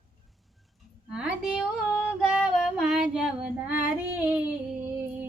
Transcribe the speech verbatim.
आदि ओ गावा माझ्या वदारी